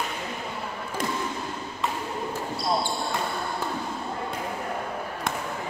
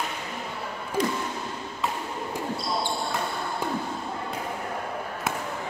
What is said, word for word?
(no speech)